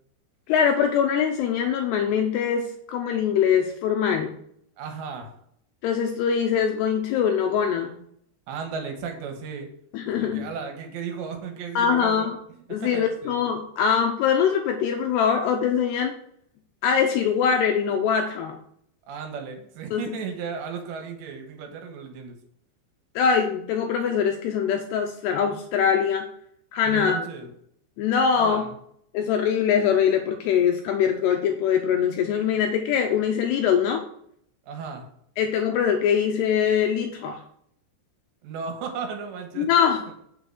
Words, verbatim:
Claro, porque uno le enseña normalmente es como el inglés formal. Ajá. Entonces tú dices going to, no gonna. Ándale, exacto, sí. Como que, ala, ¿qué, qué dijo? ¿Qué, qué me pasó? Ajá. Sí, es Sí. como, ah, ¿podemos repetir, por favor? O te enseñan a decir water y no water. Ándale, sí. Entonces, Ya hablas con alguien que es de Inglaterra y no lo entiendes. ay, tengo profesores que son de hasta Aus- Australia, No Canadá. manches. Ala. No, es horrible, es horrible porque es cambiar todo el tiempo de pronunciación. Imagínate que uno dice little, ¿no? Ajá. Eh, tengo un profesor que dice little. No, no manches. No.